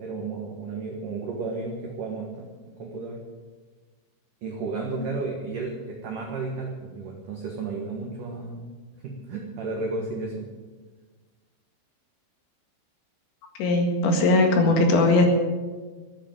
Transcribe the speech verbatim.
éramos un, amigo, un grupo de amigos que jugamos hasta el computador. Y jugando, claro, y él está más radical, pues, igual, entonces eso nos ayuda mucho a, a la reconciliación. Ok, o sea, como que todavía